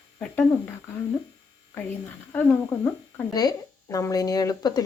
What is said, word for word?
പെട്ടെന്ന് ഉണ്ടാക്കാൻ കഴിയുന്നതാണ്. അത് നമുക്കൊന്ന് കണ്ടേ നമ്മളിനി എളുപ്പത്തിൽ